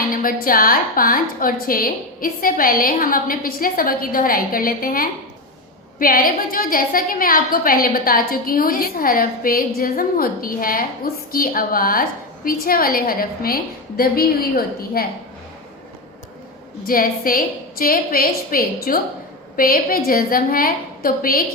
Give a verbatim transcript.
Number चार, पाँच और छः। इससे पहले हम अपने पिछले सबक की दोहराई कर लेते हैं। प्यारे बच्चों, जैसा कि मैं आपको पहले बता चुकी हूँ, जिस हरफ पे जज़म होती है उसकी आवाज़ पीछे वाले हरफ में दबी हुई होती है। जैसे चे पेश पे चुप, पे पे जज़म है तो पे